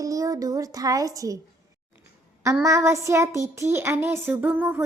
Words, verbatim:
મુશ્કેલીઓ દૂર થાય છે. અમાવસ્યા તિથિ અને શુભ મુહૂર્ત